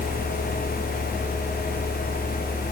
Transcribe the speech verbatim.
(no speech)